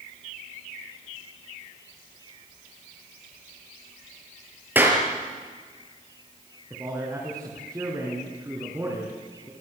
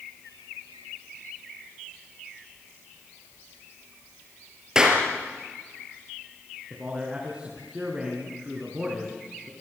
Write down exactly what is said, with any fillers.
If all their efforts to procure rain prove abortive,